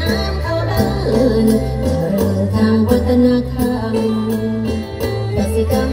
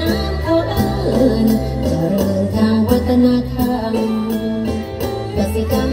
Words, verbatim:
เธอทางวัฒนธรรม